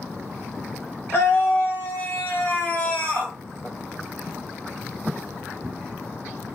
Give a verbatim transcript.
(no speech)